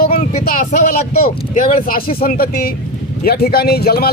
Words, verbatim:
पिता असावा लागतो त्यावेळेस अशी संतती या ठिकाणी जन्माला